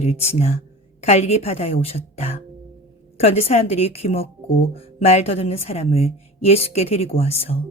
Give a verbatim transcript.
를 지나 갈릴리 바다에 오셨다. 그런데 사람들이 귀먹고 말 더듬는 사람을 예수께 데리고 와서